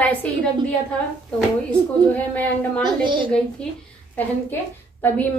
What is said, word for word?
ऐसे ही रख दिया था। तो इसको जो है मैं अंडमान लेके गई थी पहन के, तभी